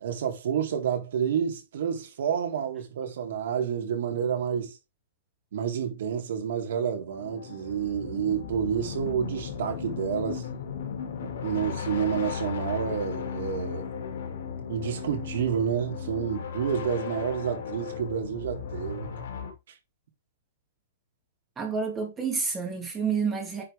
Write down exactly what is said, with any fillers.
essa força da atriz transforma os personagens de maneira mais, mais intensas, mais relevantes, e, e por isso o destaque delas no cinema nacional é, é indiscutível, né? São duas das maiores atrizes que o Brasil já teve. Agora eu tô pensando em filmes mais re-